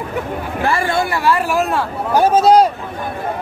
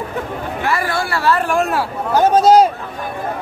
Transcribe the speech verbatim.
வேற லெவல்ல வேற லெவல்னா